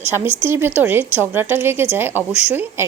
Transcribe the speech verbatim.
স্বামী স্ত্রীর ভেতরে ঝগড়াটা লেগে যায় অবশ্যই